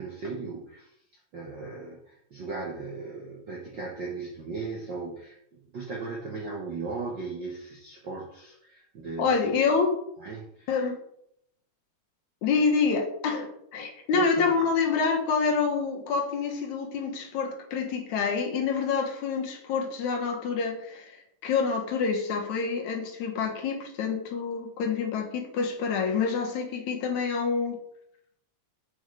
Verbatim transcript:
sério, eh, jogar, eh, praticar ténis de mesa, ou pois agora também há o yoga e esses desportos de, Olha, eu não é? diga, diga. Não, Sim, eu sim. estava-me a lembrar qual era o qual tinha sido o último desporto que pratiquei e na verdade foi um desporto já na altura que eu na altura, isto já foi antes de vir para aqui, portanto, quando vim para aqui depois parei, mas já sei que aqui também há um